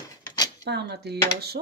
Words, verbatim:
πάω να τελειώσω.